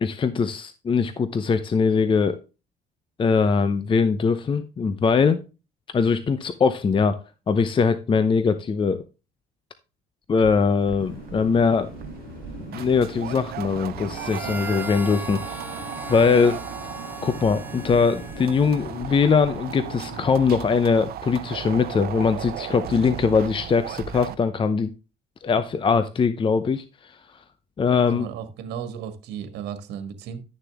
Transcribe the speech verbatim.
Ich finde es nicht gut, dass sechzehnjährige-Jährige ähm, wählen dürfen, weil, also ich bin zu offen, ja, aber ich sehe halt mehr negative, äh, äh, mehr negative Sachen darin, dass sechzehnjährige-Jährige wählen dürfen. Weil, guck mal, unter den jungen Wählern gibt es kaum noch eine politische Mitte. Wenn man sieht, ich glaube, die Linke war die stärkste Kraft, dann kam die R- AfD, glaube ich. Kann man Ähm, auch genauso auf die Erwachsenen beziehen.